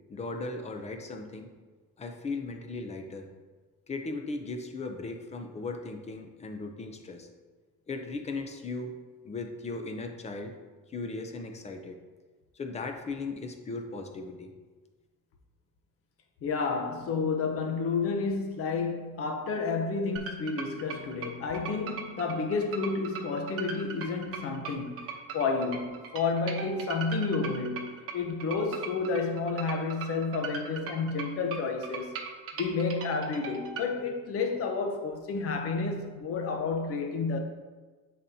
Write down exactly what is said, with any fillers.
dawdle, or write something, I feel mentally lighter. Creativity gives you a break from overthinking and routine stress. It reconnects you with your inner child, curious and excited. So that feeling is pure positivity. Yeah, so the conclusion is like after everything we discussed today, I think the biggest truth is positivity isn't something for you, for but it's something you build. It grows through the small habits, self-awareness, and gentle choices we make every day. But it's less about forcing happiness, more about creating the